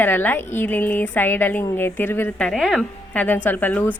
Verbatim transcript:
ಇರಲ್ಲ ಇಲ್ಲಿ ಸೈಡಲ್ಲಿ ಹಿಂಗೆ ತಿರುವಿರ್ತಾರೆ, ಅದೊಂದು ಸ್ವಲ್ಪ ಲೂಸ್